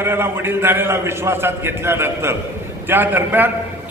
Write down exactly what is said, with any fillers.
वडीलधाऱ्याला विश्वासात घेतल्यानंतर त्या दरम्यान